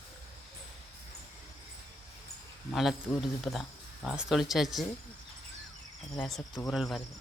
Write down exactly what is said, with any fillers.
மழை தூருது. இப்போ தான் வாசு தொளிச்சாச்சு, அதில் தூறல் வருது.